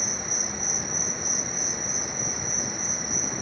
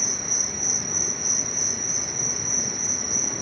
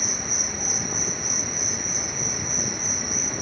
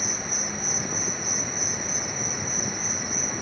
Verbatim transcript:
(no speech)